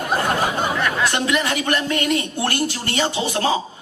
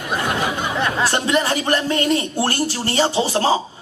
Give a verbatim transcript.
Sembilan hari bulan Mei ni, Wu Lingjiu ni要投什么